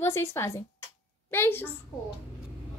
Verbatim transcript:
vocês fazem. Beijos!